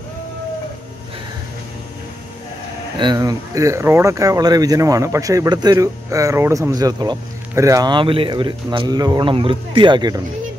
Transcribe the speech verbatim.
റോഡൊക്കെ വളരെ വിജനമാണ്. പക്ഷേ ഇവിടുത്തെ ഒരു റോഡ് സംബന്ധിച്ചിടത്തോളം രാവിലെ അവർ നല്ലോണം വൃത്തിയാക്കിയിട്ടുണ്ട്.